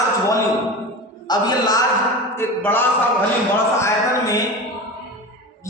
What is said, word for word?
large volume, अब ये large एक बड़ा सा वॉल्यूम, बड़ा सा आयतन में